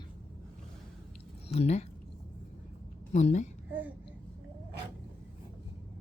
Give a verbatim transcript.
หมุนไหมหมุนไหม